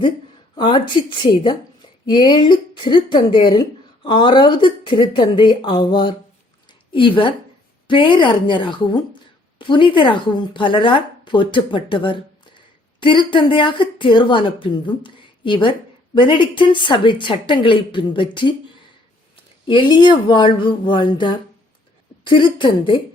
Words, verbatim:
ஆட்சி செய்த ஏழு திருத்தந்தையரில் ஆறாவது திருத்தந்தை ஆவார். இவர் பேரறிஞராகவும் புனிதராகவும் பலரால் போற்றப்பட்டவர். திருத்தந்தையாக தேர்வான பின்பும் இவர் பெனடிக்டின் சபை சட்டங்களை பின்பற்றி எளிய வாழ்வு வாழ்ந்தார். திருத்தந்தை